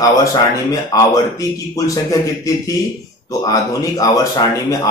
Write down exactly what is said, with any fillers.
आवर्त सारणी में आवर्ती की कुल संख्या कितनी थी? तो आधुनिक आवर्त सारणी में